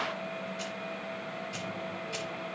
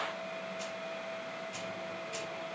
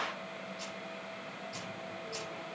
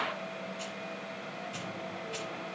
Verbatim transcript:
(no speech)